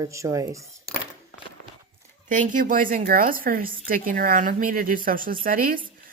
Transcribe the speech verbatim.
choice. Thank you, boys and girls, for sticking around with me to do social studies.